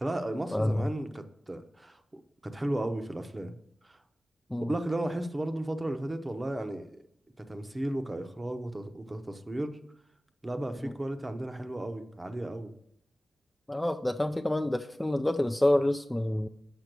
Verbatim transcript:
لا مصر ولا. زمان كانت كانت حلوة قوي في الأفلام. بقول لك مم. اللي أنا لاحظته برضه الفترة اللي فاتت والله يعني، كتمثيل وكإخراج وت- وكتصوير، لا بقى في مم. كواليتي عندنا حلوة قوي، عالية قوي. اه ده كان في كمان، ده في فيلم دلوقتي بيتصور اسمه